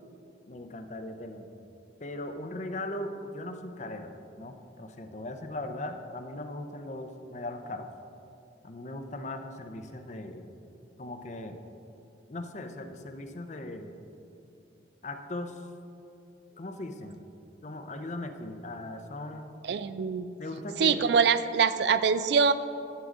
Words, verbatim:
Me encantaría tener. Pero un regalo, yo no soy carero, ¿no? Lo siento, voy a decir la verdad, a mí no me gustan los regalos caros. A mí me gustan más los servicios de, como que, no sé, ser- servicios de actos, ¿cómo se dicen? Como, ayúdame aquí, ah, son, Em, me gusta sí, como que, las, las atenciones.